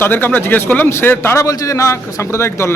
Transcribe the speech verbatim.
তাদেরকে আমরা জিজ্ঞেস করলাম, সে তারা বলছে যে না সাম্প্রদায়িক দল